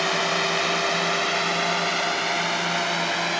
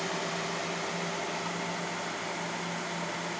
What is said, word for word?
(no speech)